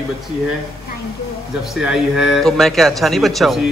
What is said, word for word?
बच्ची है, जब से आई है। तो मैं क्या अच्छा नहीं बच्चा हूँ?